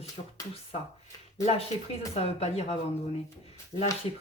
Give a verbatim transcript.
sur tout ça. Lâcher prise, ça ne veut pas dire abandonner. Lâcher